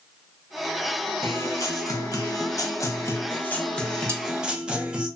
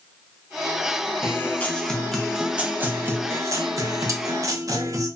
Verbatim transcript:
(no speech)